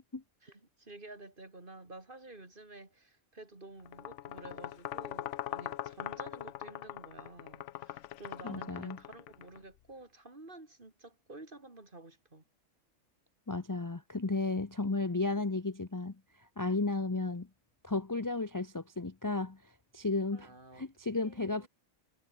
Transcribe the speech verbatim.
즐겨야 될 때구나. 나 사실 요즘에 배도 너무 무겁고 그래가지고 아니 잠자는 것도 힘든 거야. 그래서 나는 그냥 맞아. 다른 건 모르겠고 잠만 진짜 꿀잠 한번 자고 싶어. 맞아. 근데 정말 미안한 얘기지만 아이 낳으면 더 꿀잠을 잘 수 없으니까 지금 아 지금 배가 어떡해.